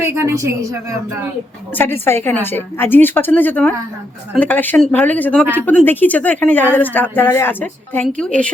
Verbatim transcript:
এখানে সেই হিসাবে আমরা স্যাটিসফাই এখানে এসে। আর জিনিস পছন্দ হয়েছে তোমার? আমাদের কালেকশন ভালো লেগেছে তোমাকে? ঠিক মতন দেখিয়েছে তো এখানে যারা যারা স্টাফ যারা যারা আছে? Thank you.